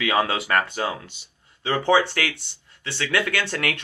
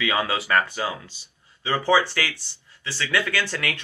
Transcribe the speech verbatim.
beyond those mapped zones. The report states, the significance and nature